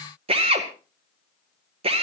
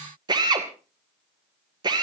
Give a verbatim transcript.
(no speech)